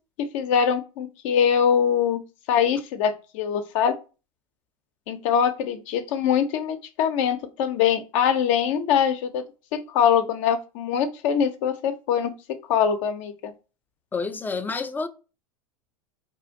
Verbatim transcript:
que fizeram com que eu saísse daquilo, sabe. Então eu acredito muito em medicamento também, além da ajuda do psicólogo, né. Eu fico muito feliz que você foi no psicólogo, amiga. Pois é, mas vo